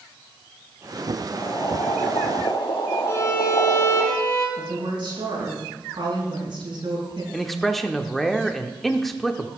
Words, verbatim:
An expression of rare and inexplicable